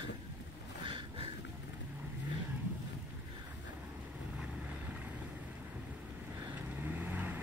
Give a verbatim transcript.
(no speech)